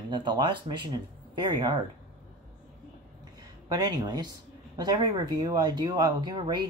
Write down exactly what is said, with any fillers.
And that the last mission is very hard. But anyways, with every review I do, I will give a rating